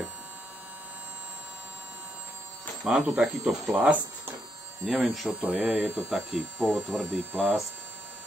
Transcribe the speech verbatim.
Mám tu takýto plast, neviem čo to je, je to taký polotvrdý plast,